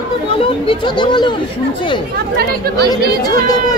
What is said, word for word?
বলুন, কিছুতে বলুন, শুনছে আপনারা একটু